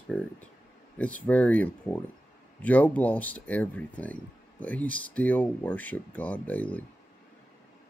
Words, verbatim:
Spirit. It's very important. Job lost everything, but he still worshiped God daily.